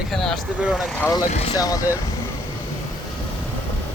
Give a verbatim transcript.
এখানে আসতে পেরে অনেক ভালো লাগছে আমাদের।